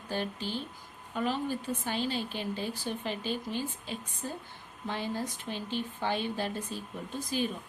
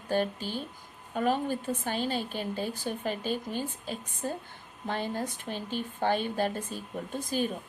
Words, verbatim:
thirty. Along with the sign I can take. So if I take means x minus twenty-five, that is equal to zero.